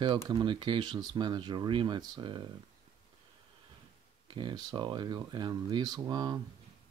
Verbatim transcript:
telecommunications manager remits. Uh, okay, so I will end this one.